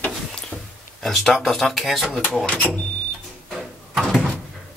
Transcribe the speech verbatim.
And stop does not cancel the call.